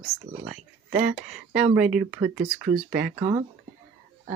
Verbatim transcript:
Just like that. Now I'm ready to put the screws back on.